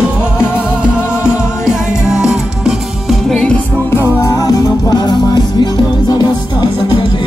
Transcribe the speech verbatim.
Oh, ai, ai. Vem descontrolar, não para mais que coisa gostosa que a gente